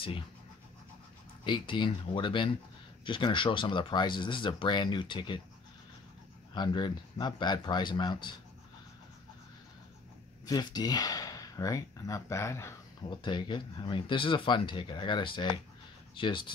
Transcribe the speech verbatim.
see, eighteen would have been. Just going to show some of the prizes. This is a brand new ticket. one hundred, not bad prize amounts. fifty, right? Not bad. We'll take it. I mean, this is a fun ticket, I gotta say. Just